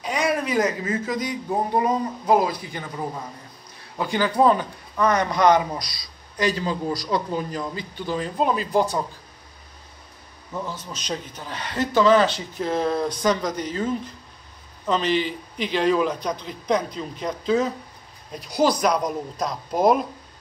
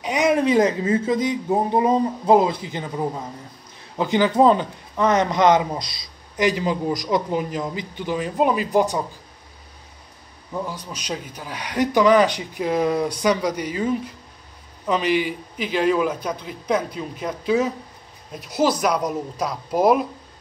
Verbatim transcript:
elvileg működik, gondolom, valahogy ki kéne próbálni. Akinek van á em hármas, egymagos, atlonja, mit tudom én, valami vacak, na az most segítene. Itt a másik uh, szenvedélyünk, ami igen jól látjátok, egy Pentium kettő, egy hozzávaló táppal,